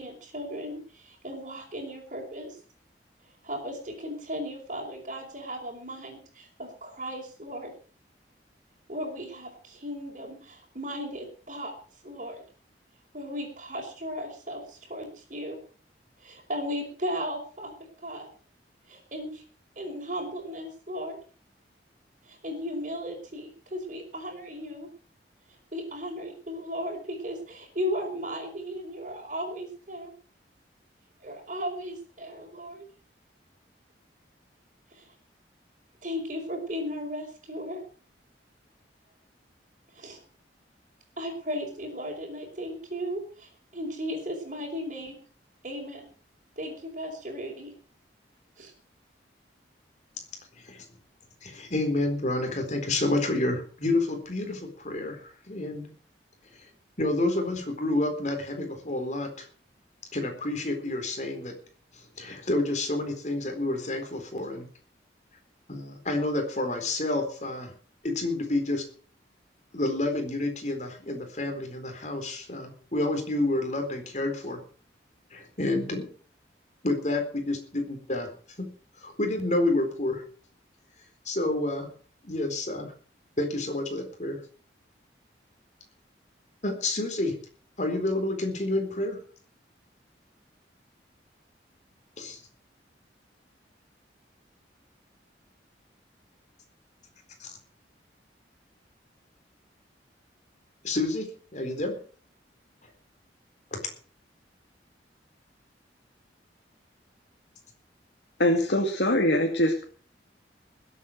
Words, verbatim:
children and walk in your purpose. Help us to continue, Father God, to have a mind of Christ, Lord, where we have kingdom-minded thoughts, Lord, where we posture ourselves towards you and we bow, Father God, in, in humbleness, Lord, in humility, because we honor you. We honor you, Lord, because you are mighty and you are always there. You're always there, Lord. Thank you for being our rescuer. I praise you, Lord, and I thank you in Jesus' mighty name. Amen. Thank you, Pastor Rudy. Amen, Veronica. Thank you so much for your beautiful, beautiful prayer. And, you know, those of us who grew up not having a whole lot can appreciate your saying that there were just so many things that we were thankful for. And uh, I know that for myself, uh, it seemed to be just the love and unity in the in the family, in the house. Uh, we always knew we were loved and cared for. And with that, we just didn't, uh, we didn't know we were poor. So, uh, yes, uh, thank you so much for that prayer. Uh, Susie, are you available to continue in prayer? Susie, are you there? I'm so sorry. I just